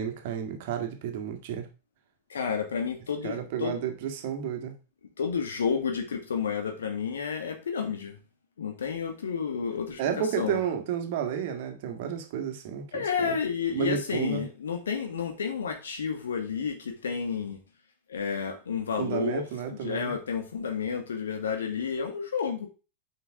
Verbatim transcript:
Ele caindo, cara de perder muito dinheiro. Cara, pra mim todo... O cara pegou todo, uma depressão doida. Todo jogo de criptomoeda pra mim é, é pirâmide. Não tem outro, outra explicação. É porque tem, um, tem uns baleias, né? Tem várias coisas assim. Que é, e, e assim, não tem, não tem um ativo ali que tem é, um valor. Fundamento, né? Também. É, tem um fundamento de verdade ali. É um jogo.